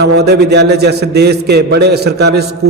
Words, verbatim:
नवोदय विद्यालय जैसे देश के बड़े सरकारी स्कूल